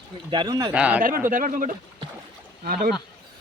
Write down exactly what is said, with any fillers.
దారి ఉన్నది దారి పట్టుకో దారి పట్టుకో